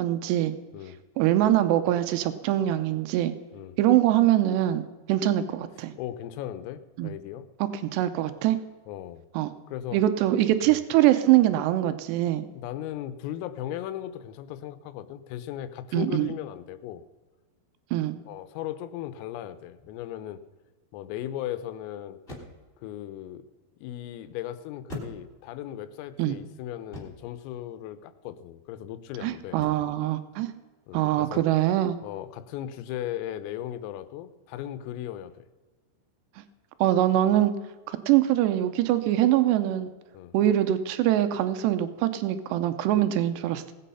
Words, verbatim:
건지, 음. 얼마나 먹어야지 적정량인지, 음. 이런 거 하면은 괜찮을 것 같아. 오, 괜찮은데? 음. 아이디어? 어, 괜찮을 것 같아? 어. 어. 그래서 이것도, 이게 티스토리에 쓰는 게 나은 거지. 나는 둘 다 병행하는 것도 괜찮다 생각하거든. 대신에 같은 음, 글이면 안 되고, 음. 어, 서로 조금은 달라야 돼. 왜냐면은, 뭐 네이버에서는 그, 이 내가 쓴 글이 다른 웹사이트에 음. 있으면은 점수를 깎거든. 그래서 노출이 안 돼. 아, 음, 아, 그래서 그래. 어, 같은 주제의 내용이더라도 다른 글이어야 돼. 어, 나, 나는 같은 글을 여기저기 해놓으면은 음. 오히려 노출의 가능성이 높아지니까 난 그러면 되는 줄 알았어.